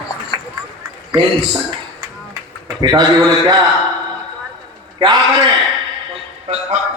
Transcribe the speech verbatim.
Tension. तो पिताजी बोले क्या क्या करें?